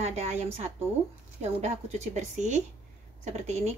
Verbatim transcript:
Ada ayam satu yang udah aku cuci bersih seperti ini.